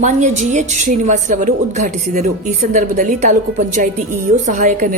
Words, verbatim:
ಮಾನ್ಯ ಜಿಎಚ್ ಶ್ರೀನಿವಾಸರವರು ಉದ್ಘಾಟಿಸಿದರು. ಈ ಸಂದರ್ಭದಲ್ಲಿ ತಾಲೂಕು ಪಂಚಾಯಿತಿ ಇಒ, ಸಹಾಯಕ